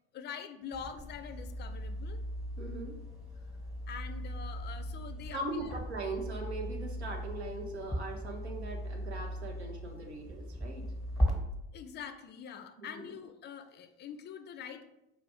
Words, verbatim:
write blogs that are discoverable, Mm-hmm. and uh, uh, so they Some appeal. pickup lines, or maybe the starting lines, uh, are something that uh, grabs the attention of the readers, right? Exactly, yeah. And you uh, i- include the right